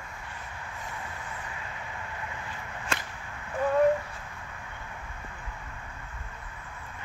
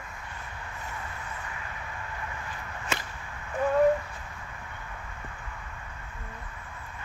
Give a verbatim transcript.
(no speech)